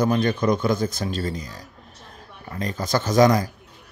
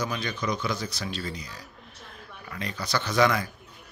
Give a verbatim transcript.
म्हणजे खरोखरच एक संजीवनी आहे आणि एक असा खजाना आहे